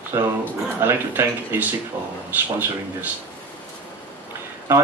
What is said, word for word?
So I'd like to thank A S I C for sponsoring this.